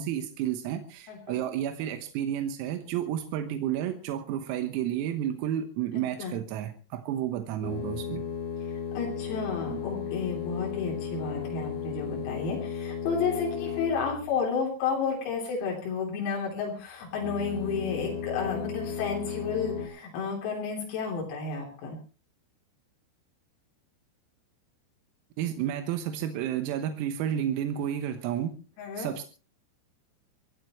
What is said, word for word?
सी skills हैं या, या फिर एक्सपीरियंस है जो उस पर्टिकुलर जॉब प्रोफाइल के लिए बिल्कुल मैच अच्छा। करता है, आपको वो बताना होगा उसमें। अच्छा, ओके, बहुत ही अच्छी बात है आपने जो बताई है। तो जैसे कि फिर आप फ़ॉलो-अप कब और कैसे करते हो बिना मतलब अननोइंग हुए एक अ, मतलब सेंसिबल अ, कन्विंस क्या होता है आपका? इस मैं तो सबसे प ज़्यादा प्रेफ़र लिंक्डइन को ही करता हूँ। हुँ, हुँ। सबस